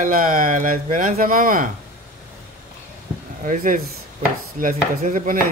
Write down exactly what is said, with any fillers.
La, la esperanza, mamá. A veces, pues, la situación se pone